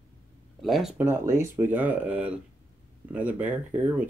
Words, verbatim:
Last but not least, we got uh, another bear here with